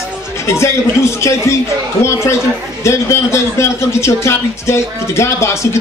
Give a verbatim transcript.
Executive producer K P, Juan Prather, David Banner, David Banner. Come get your copy today. Get the God box.